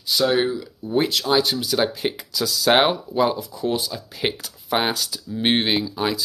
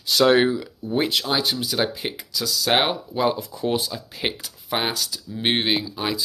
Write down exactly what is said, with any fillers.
So which items did I pick to sell? Well, of course, I picked fast moving items.